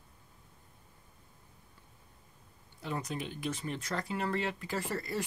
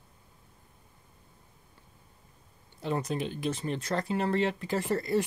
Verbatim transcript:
I don't think it gives me a tracking number yet because there is